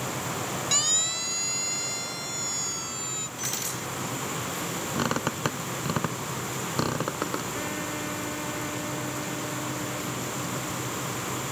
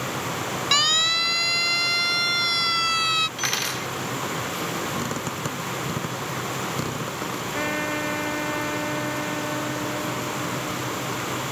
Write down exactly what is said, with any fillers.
(no speech)